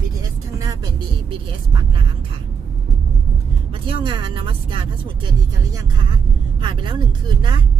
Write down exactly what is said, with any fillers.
บี ที เอส ข้างหน้าเป็น บี ที เอส ปากน้ำค่ะมาเที่ยวงานนมัสการพระสมุทรเจดีย์กันหรือยังคะผ่านไปแล้วหนึ่งคืนนะ